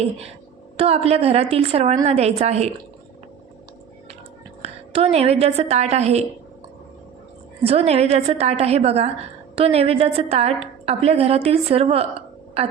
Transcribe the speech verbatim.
तो आपल्या घरातील सर्वांना द्यायचा आहे. तो नैवेद्याचं ताट आहे. जो नैवेद्याचं ताट आहे बघा, तो नैवेद्याचं ताट आपल्या घरातील सर्व